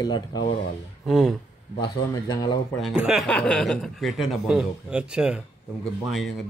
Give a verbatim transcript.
लटकावर वाला बसवा में जंगलवा पड़ेंगे पेटे न बंद होके अच्छा तुमके बाएंगे